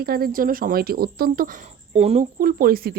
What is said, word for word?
শিক্ষার্থীদের জন্য সময়টি অত্যন্ত অনুকূল পরিস্থিতি